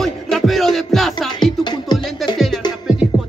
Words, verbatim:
Soy rapero de plaza y tú con tus lentes eres rapero discoteca.